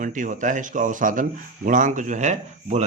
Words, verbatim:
twenty होता है, इसका अवसादन गुणांक जो है बोला